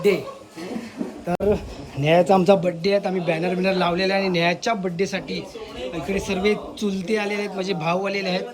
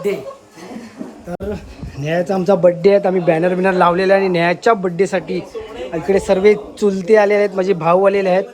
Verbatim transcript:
Day तर नेहाचा आमचा birthday आहे. आम्ही बॅनर बिनर लावलेला आहे आणि नेहाच्या बड्डेसाठी इकडे सर्व चुलते आलेले आहेत, माझे भाऊ आलेले आहेत.